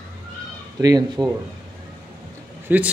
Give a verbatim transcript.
three and four. It's